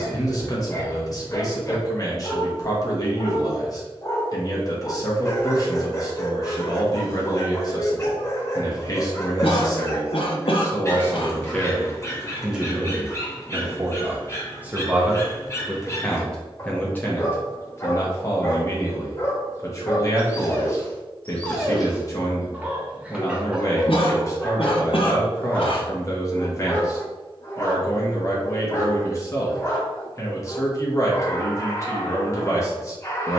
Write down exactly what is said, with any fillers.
indispensable that the space of that command should be properly utilized, and yet that the several portions of the store should all be readily accessible, and if haste were necessary, so also in care, ingenuity, and forethought. Servadac, with the count and lieutenant, did not follow immediately, but shortly afterwards they proceeded to join them. When on their way, they were startled by a loud cry from those in advance. "You are going the right way to ruin yourself, and it would serve you right to leave you to your own devices."